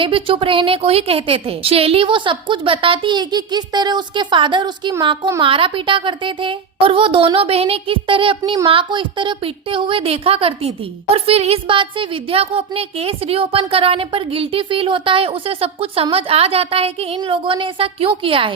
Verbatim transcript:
ये भी चुप रहने को ही कहते थे। शेली वो सब कुछ बताती है कि किस तरह उसके फादर उसकी माँ को मारा पीटा करते थे और वो दोनों बहनें किस तरह अपनी माँ को इस तरह पीटते हुए देखा करती थी। और फिर इस बात से विद्या को अपने केस रीओपन कराने पर गिल्टी फील होता है। उसे सब कुछ समझ आ जाता है कि इन लोगों ने ऐसा क्यों किया है।